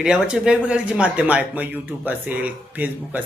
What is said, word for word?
मीडियावरचे वेगवेगळे जी माध्यमं आहेत, मग यूट्यूब असेल, फेसबुक असेल,